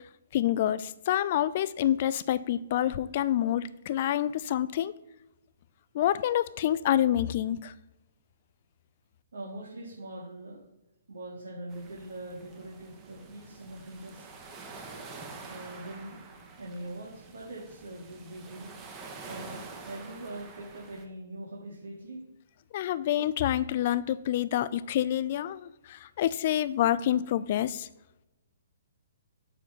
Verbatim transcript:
fingers. So I'm always impressed by people who can mold clay into something. What kind of things are you making? Uh, mostly small uh, balls and a little uh, decorative uh, bits. Nothing uh, uh, win any awards, but it's a big deal. Uh, have you uh, picked up any new hobbies lately? I have been trying to learn to play the ukulele. It's a work in progress.